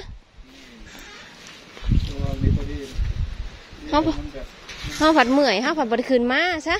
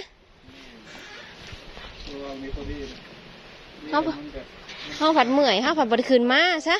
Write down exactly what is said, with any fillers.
ห้าห้าผัดเมื่อยห้าผัดบริคืนมาซะ